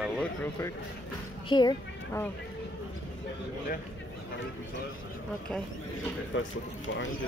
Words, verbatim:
Uh, look real quick. Here? Oh. Yeah. Okay. That's looking fine.